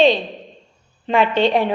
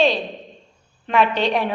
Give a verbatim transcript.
માટે એનો